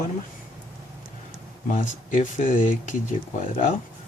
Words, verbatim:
forma más f de xy cuadrado